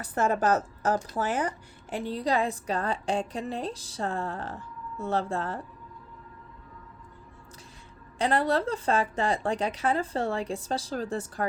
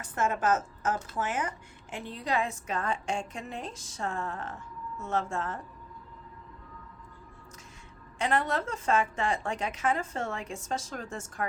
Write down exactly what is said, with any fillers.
asked that about a plant, and you guys got echinacea. Love that. And I love the fact that, like, I kind of feel like, especially with this card,